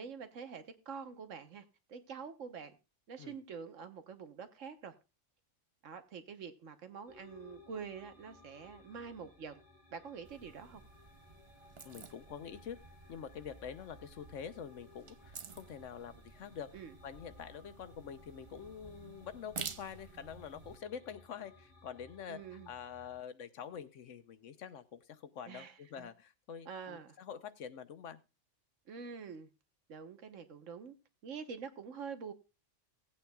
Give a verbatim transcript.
Nếu như mà thế hệ tới con của bạn ha, tới cháu của bạn, nó Ừm. sinh trưởng ở một cái vùng đất khác rồi, đó, thì cái việc mà cái món ăn quê á, nó sẽ mai một dần. Bạn có nghĩ tới điều đó hông? Mình cũng có nghĩ chứ, nhưng mà cái việc đấy nó là cái xu thế rồi, mình cũng không thể nào làm gì khác được. Ừm. Và như hiện tại đối với con của mình thì mình cũng vẫn nấu canh khoai nên khả năng là nó cũng sẽ biết canh khoai. Còn đến, a, Ừm. à, đời cháu mình thì mình nghĩ chắc là cũng sẽ không còn đâu. Nhưng mà thôi, ừm, Ờ. xã hội phát triển mà, đúng không bạn? Ừm, đúng, cái này cũng đúng. Nghe thì nó cũng hơi buồn.